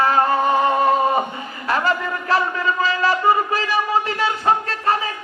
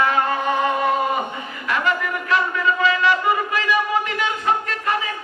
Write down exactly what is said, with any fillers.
আমাদের কালবের ময়লা দূর কইরা মদিনার সঙ্গে কানেক্ট